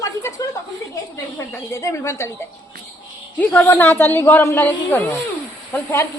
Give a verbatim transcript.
কি করবো না চাললি গরম লাগে কি করবো ফ্যান